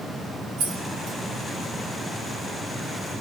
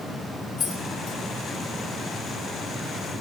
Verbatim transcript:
(no speech)